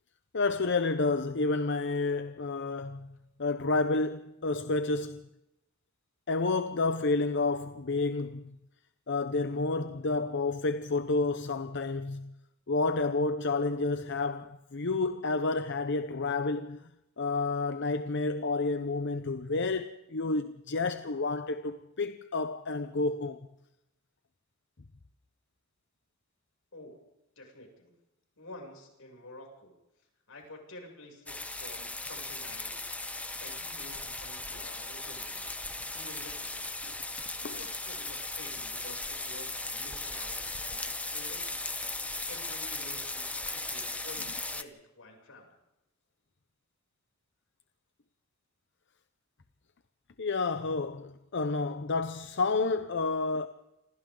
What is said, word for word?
That's really does. Even my uh, uh, tribal uh, sketches evoke the feeling of being uh, they're more the perfect photo sometimes. What about challenges? Have you ever had a travel uh, nightmare or a moment where you just wanted to pick up and go home? Oh, definitely. Once in Morocco, I got terribly sick from something I ate. Spent two days in hospital for no good reason. Even though it was pretty much crazy because it was mixing out of flavors and unrelated to actual body health while traveling. Yeah, oh, uh, no, that sound. Uh,